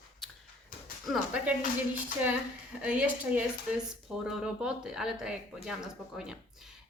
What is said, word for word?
No, tak jak widzieliście, jeszcze jest sporo roboty, ale tak jak powiedziałam, na spokojnie.